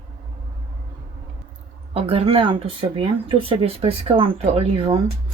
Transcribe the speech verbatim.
Ogarnęłam tu sobie, tu sobie spryskałam to oliwą.